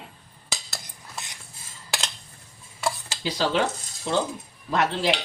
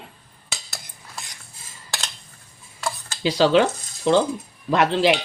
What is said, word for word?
हे सगळं थोडं भाजून घ्यायचं.